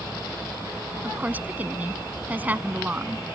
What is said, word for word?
Of course, pickaninny has happened along.